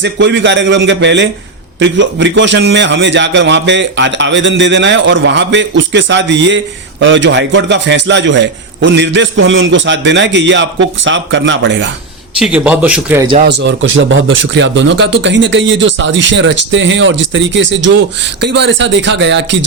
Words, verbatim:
कोई भी कार्यक्रम के पहले प्रिकॉशन में हमें जाकर वहां पे आवेदन दे देना है और वहां पे उसके साथ ये जो हाईकोर्ट का फैसला जो है वो निर्देश को हमें उनको साथ देना है कि ये आपको साफ करना पड़ेगा। ठीक है, बहुत बहुत शुक्रिया एजाज और कौशल, बहुत बहुत शुक्रिया आप दोनों का। तो कहीं ना कहीं ये जो साजिशें रचते हैं और जिस तरीके से जो कई बार ऐसा देखा गया कि